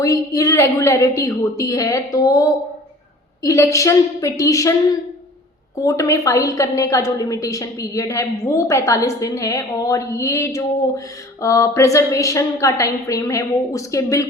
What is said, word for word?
कोई इरेगुलरिटी होती है तो इलेक्शन पिटीशन कोर्ट में फाइल करने का जो लिमिटेशन पीरियड है वो पैंतालीस दिन है और ये जो प्रिजर्वेशन का टाइम फ्रेम है वो उसके बिल्कुल